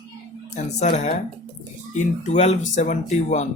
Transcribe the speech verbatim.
Answer है in twelve seventy one.